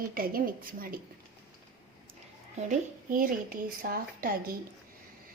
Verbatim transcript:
ನೀಟಾಗಿ ಮಿಕ್ಸ್ ಮಾಡಿ. ನೋಡಿ ಈ ರೀತಿ ಸಾಫ್ಟಾಗಿ